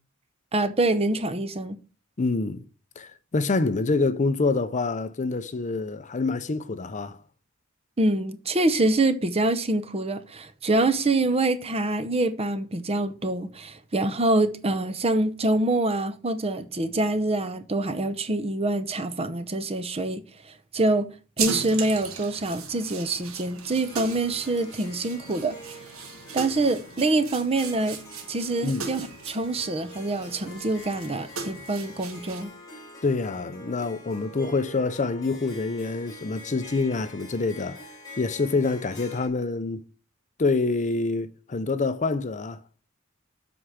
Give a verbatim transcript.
啊，对，临床医生。嗯，那像你们这个工作的话，真的是还是蛮辛苦的哈。嗯，确实是比较辛苦的，主要是因为他夜班比较多，然后呃，像周末啊或者节假日啊，都还要去医院查房啊这些，所以就平时没有多少自己的时间，这一方面是挺辛苦的。但是另一方面呢，其实又很充实、很有成就感的一份工作。对呀，那我们都会说向医护人员什么致敬啊，什么之类的，也是非常感谢他们对很多的患者啊